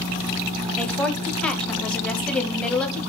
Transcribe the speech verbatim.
A fourth detachment was arrested in the middle of the